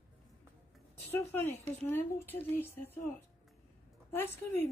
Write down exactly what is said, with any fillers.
It's so funny because when I looked at this I thought that's going to be